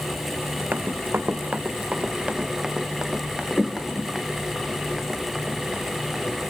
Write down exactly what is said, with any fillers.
(no speech)